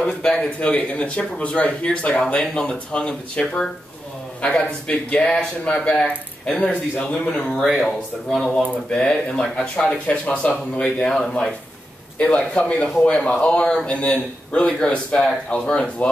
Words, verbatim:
I was back at the tailgate, and the chipper was right here, so like I landed on the tongue of the chipper. I got this big gash in my back, and then there's these aluminum rails that run along the bed, and like I tried to catch myself on the way down, and like it like cut me the whole way on my arm, and then really gross fact, I was wearing gloves.